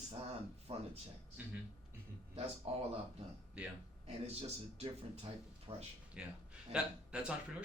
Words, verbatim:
sign fronted checks. Mm-hmm. That's all I've done. Yeah. And it's just a different type of pressure. Yeah. And that that's entrepreneurship.